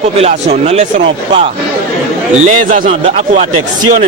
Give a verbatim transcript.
La population ne laisseront pas les agents de Aquatech sillonner